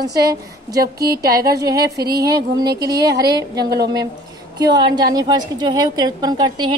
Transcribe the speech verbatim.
से, जबकि टाइगर जो है फ्री हैं घूमने के लिए हरे जंगलों में। क्यों अनजाने फर्ज जो है वो उत्पन्न करते हैं।